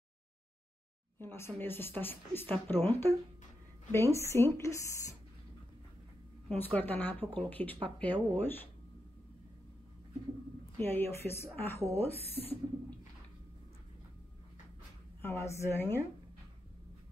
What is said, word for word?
E a nossa mesa está, está pronta, bem simples. Uns guardanapos eu coloquei de papel hoje. E aí eu fiz arroz, a lasanha,